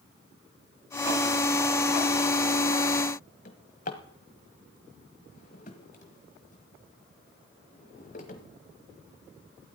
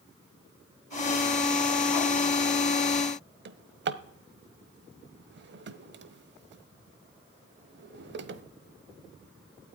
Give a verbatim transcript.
(no speech)